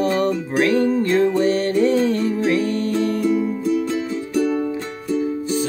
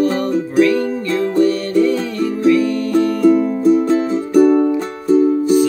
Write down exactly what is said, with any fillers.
Bring your wedding ring.